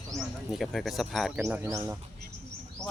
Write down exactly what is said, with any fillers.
นี่ก็เพิ่นก็สัมภาษณ์กันเนาะพี่น้องเนาะ